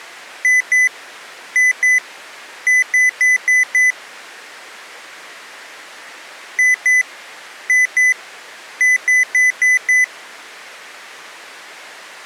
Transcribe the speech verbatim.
(no speech)